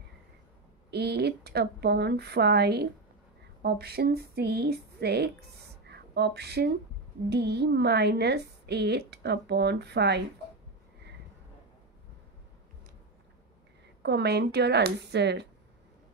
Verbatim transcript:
eight upon five, option C six, option D minus eight upon five. Comment your answer.